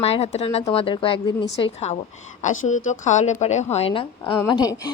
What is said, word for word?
মায়ের হাতে রান্না তোমাদেরকেও একদিন নিশ্চয়ই খাওয়াবো। আর শুধু তো খাওয়ালে পরে হয় না, মানে